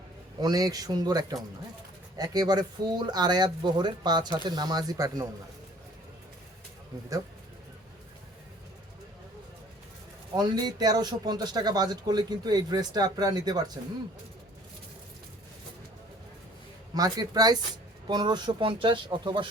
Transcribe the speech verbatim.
অনেক সুন্দর একটা ওড়না, হ্যাঁ একেবারে ফুল আড়ায়াত বহরের পাঁচ হাতে নামাজি প্যাটার্ন ওড়না। অনলি তেরোশো পঞ্চাশ টাকা বাজেট করলে কিন্তু এই ড্রেসটা আপনারা নিতে পারছেন। হুম মার্কেট প্রাইস পনেরোশো পঞ্চাশ অথবা